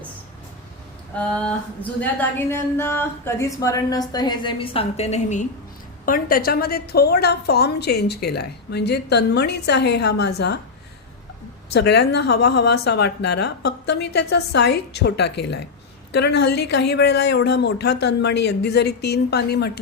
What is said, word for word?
जुन्या दागिन्यांना कधी स्मरण नसतं हे जे मी सांगते नेहमी, पण त्याच्यामध्ये थोडा फॉर्म चेंज केला आहे. म्हणजे तन्मणीच आहे हा माझा, सगळ्यांना हवा हवासा वाटणारा, फक्त मी त्याचा साईज छोटा केला आहे. कारण हल्ली काही वेळेला एवढा मोठा तन्मणी, अगदी जरी तीन पानी म्हटलं